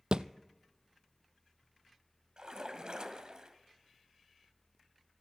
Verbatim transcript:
(no speech)